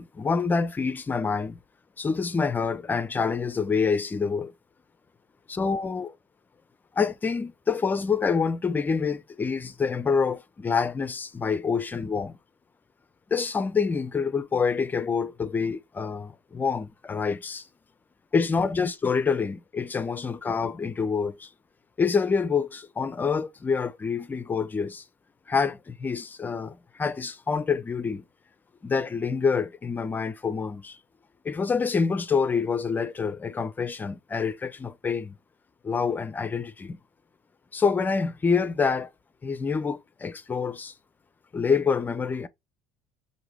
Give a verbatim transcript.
one that feeds my mind, soothes my heart, and challenges the way I see the world. So, I think the first book I want to begin with is The Emperor of Gladness by Ocean Wong. There's something incredible poetic about the way uh, Wong writes. It's not just storytelling, it's emotional carved into words. His earlier books, On Earth We Are Briefly Gorgeous, had his uh, had this haunted beauty that lingered in my mind for months. It wasn't a simple story, it was a letter, a confession, a reflection of pain, love, and identity. So when I hear that his new book explores labor, memory,